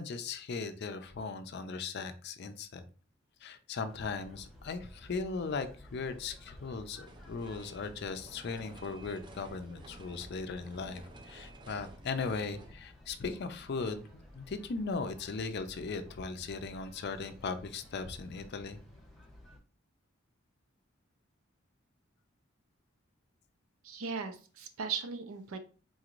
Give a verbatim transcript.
just hid their phones under sacks instead. Sometimes I feel like weird schools rules are just training for weird government rules later in life. But anyway, speaking of food, did you know it's illegal to eat while sitting on certain public steps in Italy? Yes, especially in like